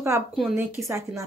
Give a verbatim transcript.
Kap konnen ki sa ki na